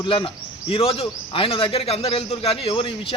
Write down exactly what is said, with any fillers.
ఈరోజు ఆయన దగ్గరికి అందరు వెళ్తున్నారు కానీ ఎవరు ఈ విషయం